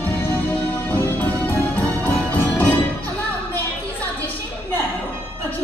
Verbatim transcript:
(no speech)